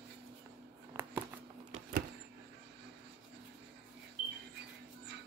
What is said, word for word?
(no speech)